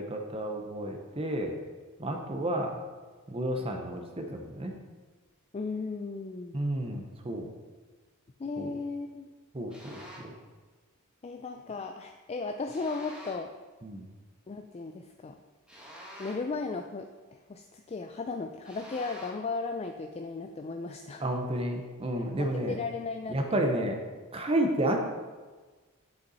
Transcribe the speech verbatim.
方を覚えて、まあ、あとはご予算に応じてってことね。うーん。うん、そう。えそう。ー、そうそうえ、なんか、え、私はもっと、そう。うん。なんて言うんですか。寝る前のほ保湿ケア、肌の肌ケア頑張らないといけないなって思いました。あ、本当に。うん。でも負けてらね、れないなっやってぱり思う。ね、書いてあ